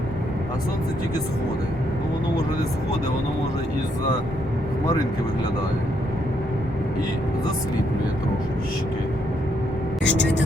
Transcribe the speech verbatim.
А сонце тільки сходить. Ну воно може не сходить, воно може із-за хмаринки виглядає. І засліплює трошечки.